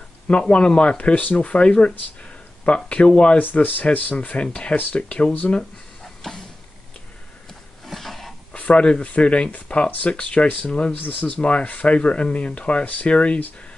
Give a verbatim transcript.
Not one of my personal favourites, but kill-wise this has some fantastic kills in it. Friday the thirteenth Part six, Jason Lives. This is my favourite in the entire series.